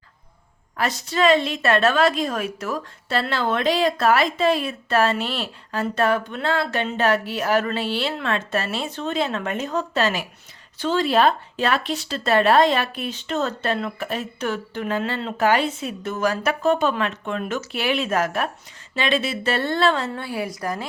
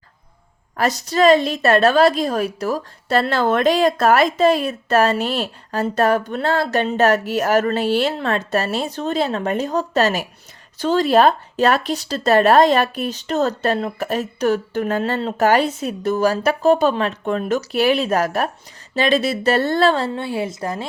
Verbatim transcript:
ಅಷ್ಟರಲ್ಲಿ ತಡವಾಗಿ ಹೋಯ್ತು. ತನ್ನ ಒಡೆಯ ಕಾಯ್ತಾ ಇರ್ತಾನೆ ಅಂತ ಪುನಃ ಗಂಡಾಗಿ ಅರುಣ ಏನು ಮಾಡ್ತಾನೆ, ಸೂರ್ಯನ ಬಳಿ ಹೋಗ್ತಾನೆ. ಸೂರ್ಯ, ಯಾಕಿಷ್ಟು ತಡ, ಯಾಕೆ ಇಷ್ಟು ಹೊತ್ತನ್ನು ಇತ್ತು ಹೊತ್ತು ನನ್ನನ್ನು ಕಾಯಿಸಿದ್ದು ಅಂತ ಕೋಪ ಮಾಡಿಕೊಂಡು ಕೇಳಿದಾಗ ನಡೆದಿದ್ದೆಲ್ಲವನ್ನು ಹೇಳ್ತಾನೆ.